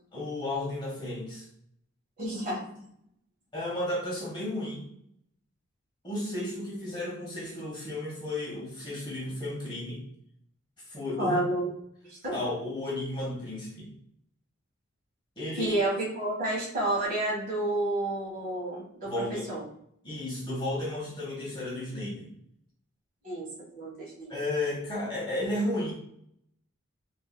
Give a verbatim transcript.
ou A Ordem da Fênix. É uma adaptação bem ruim. O sexto que fizeram com o sexto filme foi. O sexto livro foi um crime. Foi o, Falando nisso, ah, o Enigma do Príncipe. que é Ele. o que conta a história do, do Voldem... professor. Isso, do Voldemort e também da história do Snape. Isso, do texto. É, cara, é- é- ele é ruim.